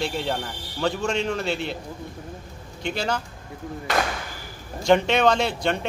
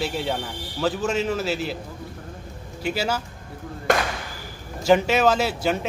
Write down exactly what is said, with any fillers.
लेके जाना है, मजबूरन इन्होंने दे दिए, ठीक है ना। जंटे वाले जंटे